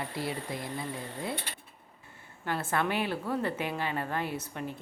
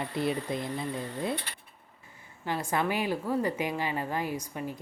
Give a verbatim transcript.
ஆட்டி எடுத்த எண்ணெய்ங்க இது. நாங்கள் சமையலுக்கும் இந்த தேங்காய் எண்ணெய் தான் யூஸ் பண்ணிக்கிறோம்.